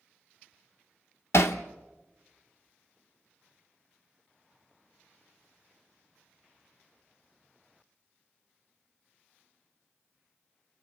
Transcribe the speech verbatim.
(no speech)